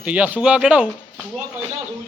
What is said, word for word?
ਤੀਆ ਸੂਆ ਕਿਹੜਾ ਹੋ? ਸੂਆ ਪਹਿਲਾ ਸੂ